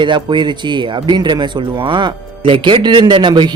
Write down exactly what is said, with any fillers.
ஏதாவது போயிருச்சு அப்படின்ற மாதிரி சொல்லுவான். இதை கேட்டுட்டு இருந்த நம்ம